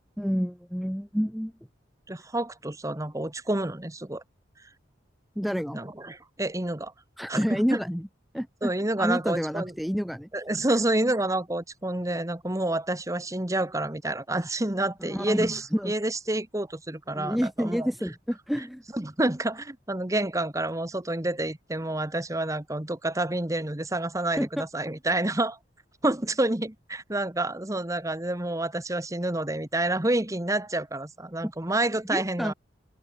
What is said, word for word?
うん。で、吐くとさ、なんか落ち込むのね、すごい。誰が？ なんか、え、犬が。犬がね。そう、犬がなんかあなたで落ち込んで、はなくて犬がね。えそうそう、犬がなんか落ち込んで、なんかもう私は死んじゃうからみたいな感じになって、家出し、あ家出していこうとするから、なん家、かもう、家でする。そう、なんか、あの、玄関からもう外に出て行っても、私はなんかどっか旅に出るので探さないでくださいみたいな、本当に、なんか、そんな感じでもう私は死ぬのでみたいな雰囲気になっちゃうからさ、なんか毎度大変な。玄関